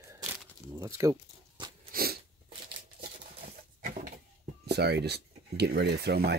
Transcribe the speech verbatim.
Let's go. Sorry, just getting ready to throw my